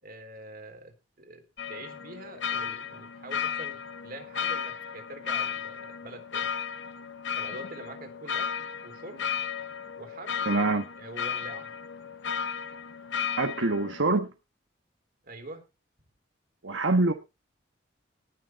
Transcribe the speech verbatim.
آآ ت تعيش بيها و وتحاول مثلًا تلاقي حل إنك ترجع البلد تاني. فالأدوات اللي معاك هتكون أكل وشرب وحبل تمام. آآ وولاعة. أكل وشرب أيوه. وحبل